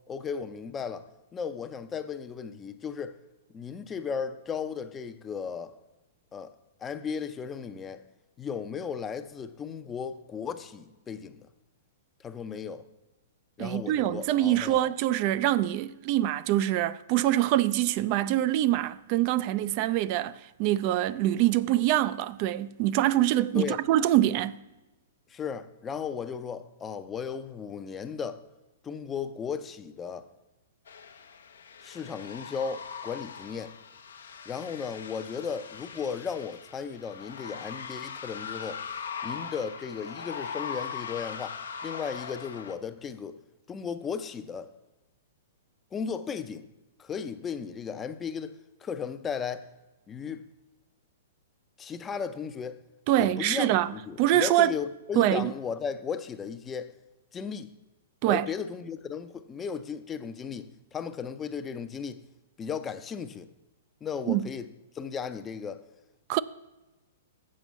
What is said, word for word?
OK，我明白了。那我想再问一个问题，就是您这边儿招的这个呃 M B A 的学生里面，有没有来自中国国企背景的？他说没有，然后哎，对哦，我就说这么一说，哦，就是让你立马就是不说是鹤立鸡群吧，就是立马跟刚才那三位的那个履历就不一样了。对，你抓住了这个，你抓住对，了重点。是，然后我就说哦，我有五年的中国国企的市场营销管理经验。然后呢，我觉得如果让我参与到您这个 M B A 课程之后，您的这个一个是生源可以多样化，另外一个就是我的这个中国国企的工作背景，可以为你这个 M B A 的课程带来与其他的同学有对，不一样的东西。是的，不是说我可以分对享我在国企的一些经历，而对。别的同学可能会没有经这种经历，他们可能会对这种经历比较感兴趣。那我可嗯。以增加你这个